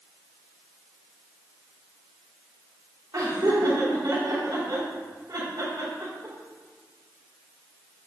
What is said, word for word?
(no speech)